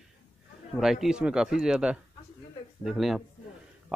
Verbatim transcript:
Variety इसमें काफ़ी ज़्यादा देख लें आप।